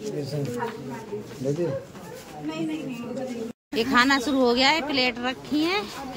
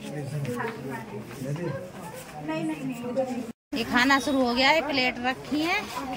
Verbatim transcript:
नहीं नहीं नहीं। ये खाना शुरू हो गया है, प्लेट रखी है।